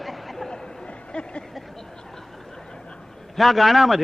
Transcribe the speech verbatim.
ह्या गाण्यामध्ये